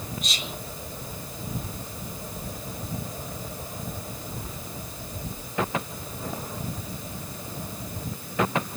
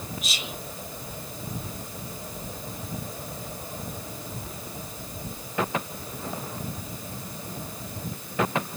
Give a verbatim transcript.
G.